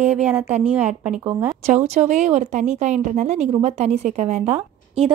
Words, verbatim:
தேவையான தண்ணியும் ஆட் பண்ணிக்கோங்க. சௌச்சௌவே ஒரு தண்ணி காயின்றதுனால நீங்கள் ரொம்ப தண்ணி சேர்க்க வேண்டாம். இதை